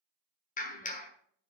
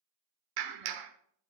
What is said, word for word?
(no speech)